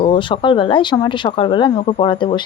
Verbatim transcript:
তো সকালবেলা এই সময়টা সকালবেলা আমি ওকে পড়াতে বসে